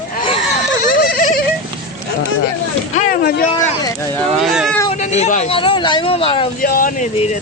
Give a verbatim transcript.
အဲ့ဒါမပြောတာဟိုတနေ့ကတော့ live မှာတော့ပြောနေသေးတယ်